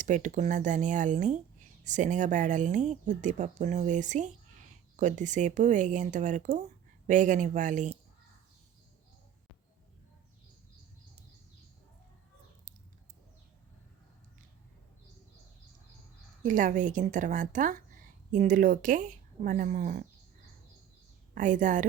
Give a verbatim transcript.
పెట్టుకున్న ధనియాలని, శనగబేడల్ని, ఉద్దిపప్పును వేసి కొద్దిసేపు వేగేంత వరకు వేగనివ్వాలి. ఇలా వేగిన తర్వాత ఇందులోకే మనము ఐదారు